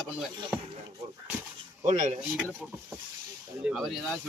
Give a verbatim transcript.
பண்ணுவேன். அவர் ஏதாச்சும்